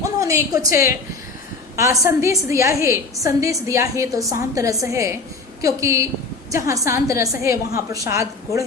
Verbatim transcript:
उन्होंने कुछ संदेश दिया है। संदेश दिया है तो शांत रस है, क्योंकि जहाँ शांत रस है वहाँ प्रसाद गुण